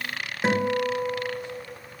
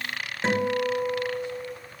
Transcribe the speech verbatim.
(no speech)